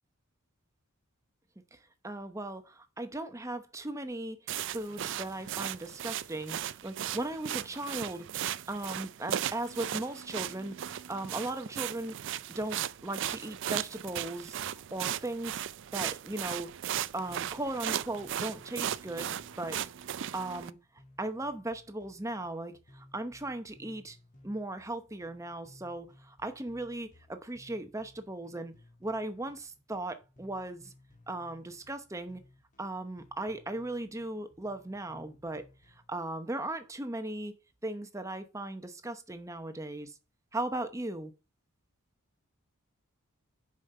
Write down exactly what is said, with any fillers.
Uh, well, I don't have too many foods that I find disgusting. Like when I was a child, um, as, as with most children, um, a lot of children don't like to eat vegetables or things that you know, um, quote unquote, don't taste good. But um, I love vegetables now. Like I'm trying to eat more healthier now, so I can really appreciate vegetables. And what I once thought was um, disgusting, um, I I really do love now. But um, there aren't too many things that I find disgusting nowadays. How about you?